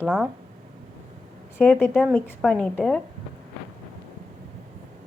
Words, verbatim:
சேர்த்துட்டு மிக்ஸ் பண்ணிவிட்டு